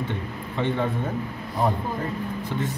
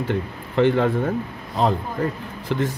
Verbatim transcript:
three. five is larger than all, right? So this is